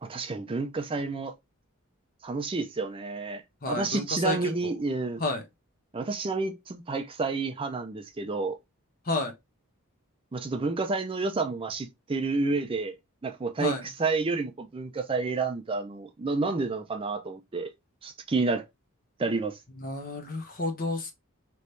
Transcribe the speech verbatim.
まあ、確かに文化祭も楽しいですよね。はい、私文化ちな祭み結に、構。うんはい。私ちなみにちょっと体育祭派なんですけど、はまあ、ちょっと文化祭の良さもまあ知ってる上で、なんかこうい。体育はい。祭よりもこう文化祭選んだの、な、なんでなのかなと思って、ちょっと気になったります。なるほど。